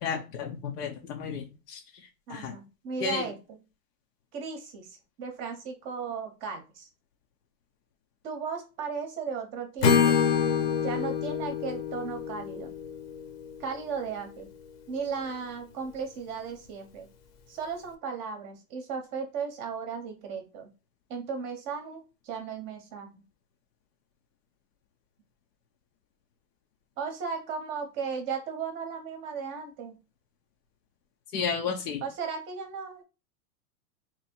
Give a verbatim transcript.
Claro, comprendo, está muy bien. Ajá. Ajá. Mira ¿Tiene? Esto. Crisis, de Francisco Cáliz. Tu voz parece de otro tiempo. Ya no tiene aquel tono cálido, cálido de antes, ni la complejidad de siempre. Solo son palabras y su afecto es ahora discreto. En tu mensaje ya no hay mensaje. O sea, como que ya tu voz no es la misma de antes. Sí, algo así. ¿O será que ya no?